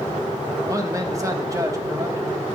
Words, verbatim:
One of the men beside the judge come up.